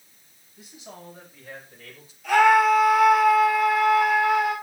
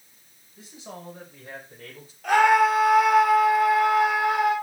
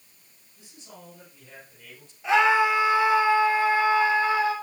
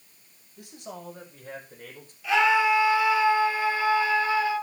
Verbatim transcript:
This is all that we have been able to... Ah!